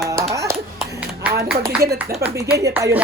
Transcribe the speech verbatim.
Ah, napagbigyan, napagbigyan niya tayo